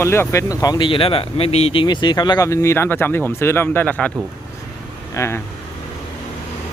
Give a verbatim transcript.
คนเลือกเฟ้นของดีอยู่แล้วแหละไม่ดีจริงไม่ซื้อครับแล้วก็มีร้านประจำที่ผมซื้อแล้วได้ราคาถูกอ่า